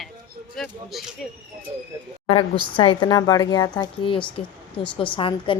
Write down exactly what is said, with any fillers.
मेरा गुस्सा इतना बढ़ गया था कि उसके तो उसको शांत करने